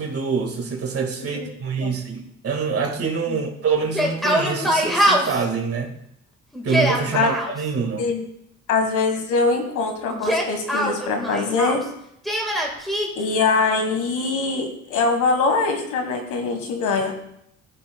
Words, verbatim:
cuidou, se você está satisfeito com isso. Eu não- aqui não, pelo menos eu não Get out of conheço my se, se house! fazem, né? Porque eu Get nunca out of my chamei house! nenhum, não. E às vezes eu encontro algumas Get pesquisas out para of my fazer. house! Damn it, I keep. E aí é o valor extra, né, que a gente ganha.